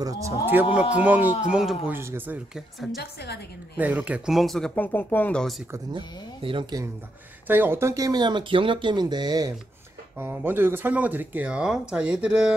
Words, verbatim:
그렇죠. 오. 뒤에 보면 구멍이 구멍 좀 보여주시겠어요? 이렇게 전작새가 되겠네요. 네, 이렇게 구멍 속에 뽕뽕뽕 넣을 수 있거든요. 네. 네, 이런 게임입니다. 자, 이거 어떤 게임이냐면 기억력 게임인데 어, 먼저 이거 설명을 드릴게요. 자, 얘들은